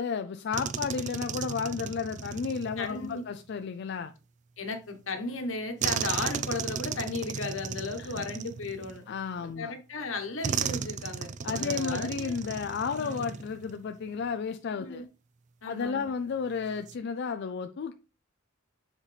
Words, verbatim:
சாப்பாடு இல்லைன்னா கூட வாழ்ந்துடல. அந்த தண்ணி இல்லாம ரொம்ப தண்ணி கஷ்டம் இல்லைங்களா? எனக்கு தண்ணி அந்த நேரத்துல அந்த ஆறு குளத்துல கூட தண்ணி இருக்காது. அந்த அளவுக்கு வறண்டு போயிரும். ஆமா. கரெக்ட்டா நல்ல விஷயம் வச்சிருக்காங்க. அதே அ மாதிரி அது இந்த ஆரோ வாட்டர் இருக்குது பார்த்தீங்களா? வேஸ்ட் ஆகுது. ம். அதெல்லாம் ஆமாமா. வந்து ஒரு சின்னதா அத ஒ தூக்கி